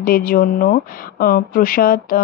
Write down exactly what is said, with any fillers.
দের জন্য প্রসাদ